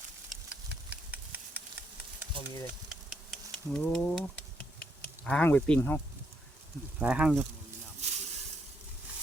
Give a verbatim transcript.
พอมีเลยโอ้ห้างไปปิ้งเขาหลายห้างอยู่